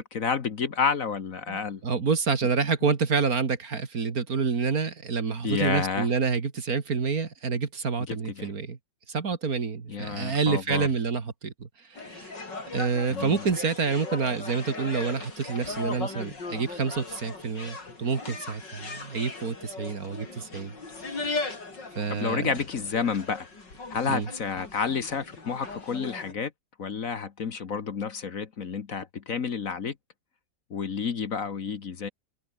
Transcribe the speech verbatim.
كده هل بتجيب أعلى والّا أقل؟ آه، بُص عشان أريّحك هو أنت فعلًا عندك حق في اللي أنت بتقوله، لإن أنا لمّا حطيت لنفسي ياه! إن أنا هاجيب تسعين في المِيّة أنا جِبت سبعة جِبت وتمانين في كام؟ المِيّة سبعة وتمانين يا فأقل فعلًا من خبر! اللي أنا حطيته. آآ، فممكن ساعتها يعني ممكن ع زي ما أنت بتقول لو أنا حطيت لنفسي إن أنا مثلًا أجيب خمسة وتسعين في المِيّة كنت ممكن ساعتها أجيب فوق التسعين أو أجيب تسعين. ف طب لو رجع بيك الزمن بقى، هل إمم. هتس هتعلّي سقف طموحك في كل الحاجات، والّا هتمشي برضه بنفس الريتم اللي أنت بتعمل اللي عليك، واللي ييجي بقى وييجي زي